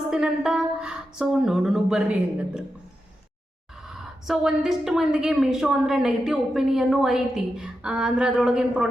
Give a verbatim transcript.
ಅಂತ. ಸೊ ನೋಡೋಣ ಬರ್ರಿ ಹೆಂಗಂದ್ರೆ. ಸೊ ಒಂದಿಷ್ಟು ಮಂದಿಗೆ ಮೀಶೋ ಅಂದರೆ ನೆಗೆಟಿವ್ ಒಪಿನಿಯನ್ನು ಐತಿ, ಅಂದರೆ ಅದ್ರೊಳಗಿನ ಪ್ರಾಡಕ್ಟ್